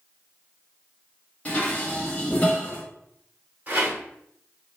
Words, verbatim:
(no speech)